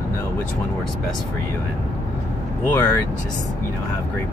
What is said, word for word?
know which one works best for you, and or just, you know, have great